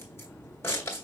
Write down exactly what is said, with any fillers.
(no speech)